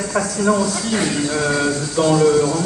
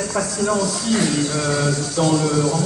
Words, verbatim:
Fascinant aussi euh, dans le roman.